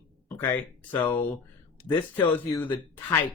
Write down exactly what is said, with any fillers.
Okay, so this tells you the type